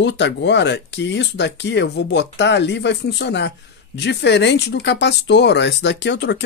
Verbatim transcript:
luta agora que isso daqui eu vou botar ali e vai funcionar. Diferente do capacitor, ó, esse daqui eu troquei